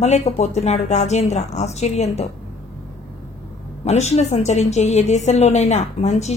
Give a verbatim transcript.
నమ్మలేకపోతున్నాడు రాజేంద్ర ఆశ్చర్యంతో. మనుషులు సంచరించే ఏ దేశంలోనైనా మంచి